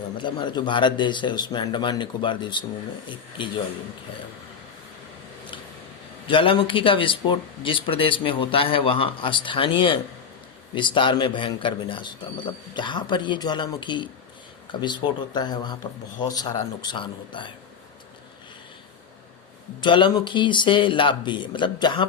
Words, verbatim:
मतलब हमारा जो भारत देश है उसमें अंडमान निकोबार द्वीप समूह में एक की ज्वालामुखी है। ज्वालामुखी का विस्फोट जिस प्रदेश में होता है वहाँ स्थानीय विस्तार में भयंकर विनाश होता है। मतलब जहाँ पर ये ज्वालामुखी का विस्फोट होता है वहाँ पर बहुत सारा नुकसान होता है। ज्वालामुखी से लाभ भी है, मतलब जहाँ